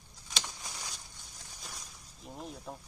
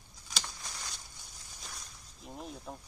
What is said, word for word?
นี่อยู่ตรง